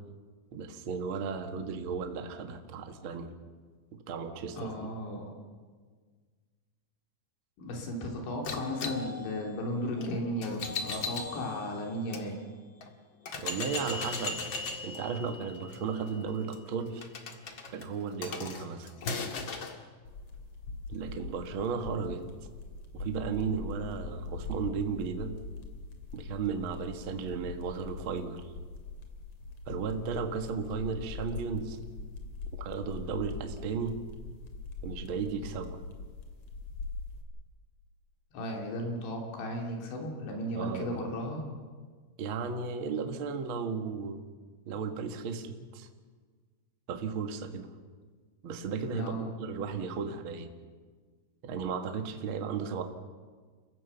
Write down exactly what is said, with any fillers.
بس ولا رودري هو اللي اخدها بتاع اسبانيا وبتاع مانشستر. اه بس انت تتوقع مثلا البالون دور الجاي مين ياخده؟ انا اتوقع لامين يامال. والله على حسب، انت عارف لو كانت برشلونة خدت دوري الابطال كان هو اللي ياخدها مثلا، لكن برشلونة خرجت. وفي بقى مين ولا عثمان ديمبلي ده بيكمل مع باريس سان جيرمان، وصلوا الفاينل. فالواد ده لو كسبوا فاينل الشامبيونز وخدوا الدوري الاسباني فمش بعيد يكسبوا. اه يعني ده المتوقع يعني يكسبوا لامين يامال كده اه براها. يعني الا مثلا لو لو الباريس خسرت ففي فرصة كده، بس ده كده هيبقى اه أكتر الواحد ياخدها باين. يعني ما اعتقدش في لعيب عنده سبعة